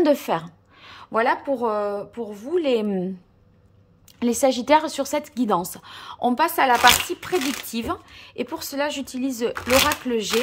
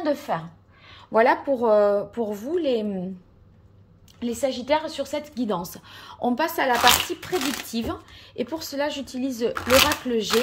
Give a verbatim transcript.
de faire. Voilà pour, euh, pour vous les, les Sagittaires sur cette guidance. On passe à la partie prédictive et pour cela j'utilise l'oracle G.